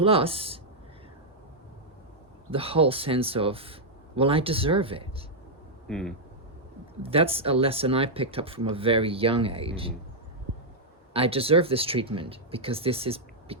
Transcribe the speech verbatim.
Plus, the whole sense of, well, I deserve it. Mm. That's a lesson I picked up from a very young age. Mm-hmm. I deserve this treatment because this is